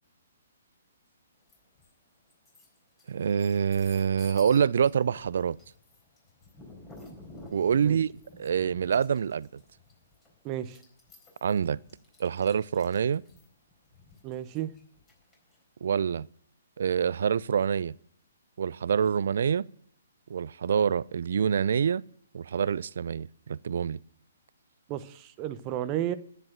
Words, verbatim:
أه هقول لك دلوقتي اربع حضارات، وقول لي ماشي. أه من الاقدم للاجدد. ماشي. عندك الحضاره الفرعونيه، ماشي. ولا أه الحضاره الفرعونيه والحضاره الرومانيه والحضاره اليونانيه والحضاره الاسلاميه، رتبهم لي. بص، الفرعونية